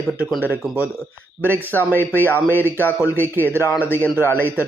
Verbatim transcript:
பெற்றுக் கொண்டிருக்கும் போது பிரிக்ஸ் அமைப்பை அமெரிக்கா கொள்கைக்கு எதிரானது என்று அழைத்த